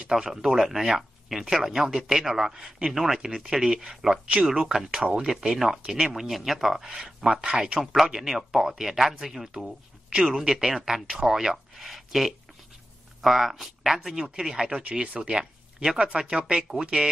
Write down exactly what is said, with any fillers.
tao sợ tu lại này nhở những thiết là nhau để tế nó là nên nó là chỉ nên thiết đi là chưa lúc cần thấu để tế nó chỉ nên một những nhất đó mà thải trong blog những này bỏ thì đan dư nhiều tụ chưa lúc để tế nó tan trò vậy chứ đan dư nhiều thiết đi hai đôi chữ số tiền giờ có sao cho bé cũ chứ